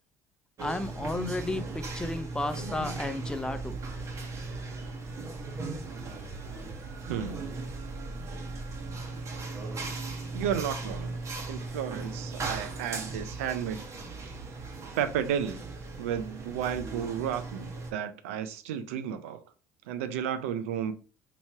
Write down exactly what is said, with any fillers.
I'm already picturing pasta and gelato. Hmm. You are not wrong. In Florence, I had this handmade pappardelle with wild boar ragu that I still dream about. And the gelato in Rome,